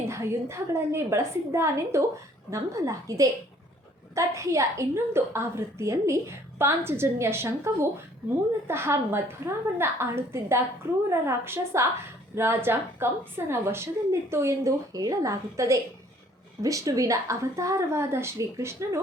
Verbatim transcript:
ಯುದ್ಧಗಳಲ್ಲಿ ಬಳಸಿದ್ದಾನೆಂದು ನಂಬಲಾಗಿದೆ. ಕಥೆಯ ಇನ್ನೊಂದು ಆವೃತ್ತಿಯಲ್ಲಿ ಪಾಂಚಜನ್ಯ ಶಂಖವು ಮೂಲತಃ ಮಥುರಾವನ್ನು ಆಳುತ್ತಿದ್ದ ಕ್ರೂರ ರಾಕ್ಷಸ ರಾಜ ಕಂಸನ ವಶದಲ್ಲಿತ್ತು ಎಂದು ಹೇಳಲಾಗುತ್ತದೆ. ವಿಷ್ಣುವಿನ ಅವತಾರವಾದ ಶ್ರೀಕೃಷ್ಣನು